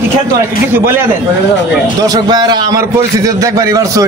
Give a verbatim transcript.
দর্শক ভাইরা আমার পরিস্থিতি দেখবারই পারছো।